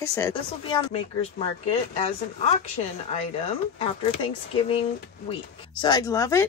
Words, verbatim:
I said, this will be on Maker's Market as an auction item after Thanksgiving week. So I'd love it